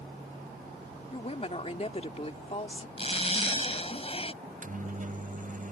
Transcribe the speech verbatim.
You women are inevitably false.